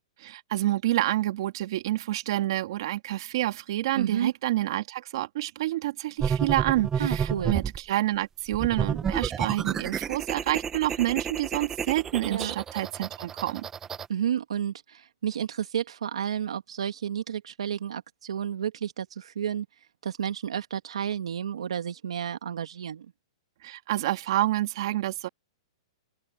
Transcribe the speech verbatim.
Also mobile Angebote wie Infostände oder ein Café auf Rädern Mhm. direkt an den Alltagsorten sprechen tatsächlich viele an. Ah, cool. Mit kleinen Aktionen und mehrsprachigen Infos erreicht man auch Menschen, die sonst selten ins Stadtteilzentrum kommen. Mhm. Und mich interessiert vor allem, ob solche niedrigschwelligen Aktionen wirklich dazu führen, dass Menschen öfter teilnehmen oder sich mehr engagieren. Also Erfahrungen zeigen, dass